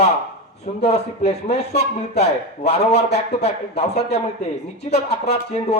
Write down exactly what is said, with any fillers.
सुंदर अशी placement stroke मिळत आहे, वारंवार बॅक टू बॅक धावसंख्या मिळते, निश्चितच अकरा चेंडू